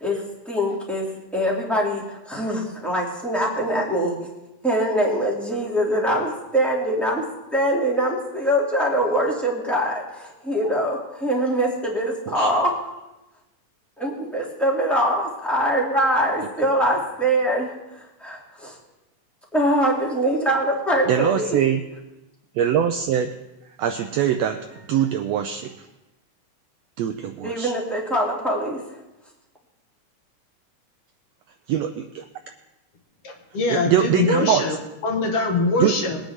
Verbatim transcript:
It stink. It's everybody like snapping at me in the name of Jesus. And I'm standing, I'm standing, I'm still trying to worship God, you know, in the midst of this all. In the midst of it all, I rise, still I stand. Oh, I just need y'all to pray. The Lord said, the Lord said, I should tell you that do the worship. Do the worship. Even if they call the police. You know, yeah, they, they cannot. On the God worship.